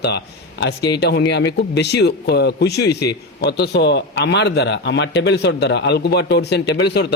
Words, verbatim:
আজকে এটা শুনি আমি খুব বেশি খুশি হয়েছি। অথচ আমার দ্বারা, আমার টেবিলসর দ্বারা, আলকুবা টুরস এন্ড টেবিলসর